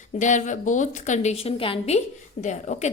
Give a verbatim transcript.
There both condition can be there. Okay.